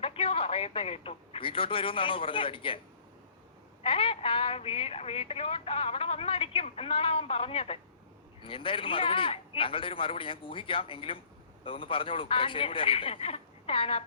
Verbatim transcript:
എന്തൊക്കെയോ പറയുന്ന കേട്ടു. വീട്ടിലോട്ട് വരുമെന്നാണോ പറഞ്ഞത് അടിക്കാൻ? ഏഹ് വീട്ടിലോട്ട് അവിടെ വന്നടിക്കും എന്നാണ് അവൻ പറഞ്ഞത്. എന്തായിരുന്നു മറുപടി? താങ്കളുടെ ഒരു മറുപടി ഞാൻ ഊഹിക്കാം, എങ്കിലും ഒന്ന് പറഞ്ഞോളൂ. ഞാൻ